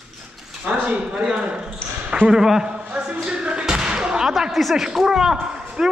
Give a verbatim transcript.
Máši, Mariane. Kurva. A tak ty seš kurva.